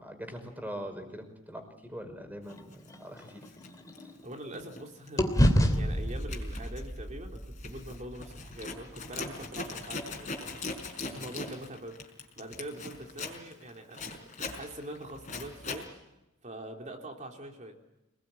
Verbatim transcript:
جات لك فترة زي كده كنت بتلعب كتير والّا دايمًا على خفيف؟ هو أنا للأسف بُص يعني أيام الإعدادي تقريبًا أنا كنت مدمن برضه نفس الحكاية، كنت بالعب مثلًا بتاع ساعات الموضوع كان متعب أوي، بعد كده دخلت الثانوي يعني أ حاسس إن أنا خلاص كبرت شوية، فبدأت أقطع شوية، شوية.